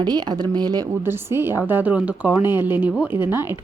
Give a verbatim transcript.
ಮಾಡಿ ಅದರ ಮೇಲೆ ಉದುರಿಸಿ ಯಾವುದಾದ್ರೂ ಒಂದು ಕೋಣೆಯಲ್ಲಿ ನೀವು ಇದನ್ನು ಇಟ್ಕೊಂಡು